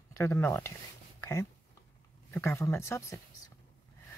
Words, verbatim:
through the military, okay? Through government subsidies.